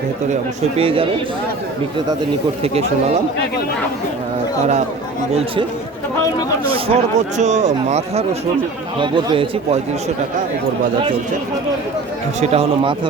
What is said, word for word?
ভেতরে অবশ্যই পেয়ে যাবে। বিক্রেতাদের নিকট থেকে শোনালাম, তারা বলছে সর্বোচ্চ মাথা রসুন খবর পেয়েছি পঁয়ত্রিশশো টাকা উপর বাজার চলছে, সেটা হলো মাথা